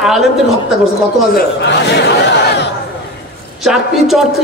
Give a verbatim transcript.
আলেমদের হত্যা করছে কত হাজার? চাকরি চর্চা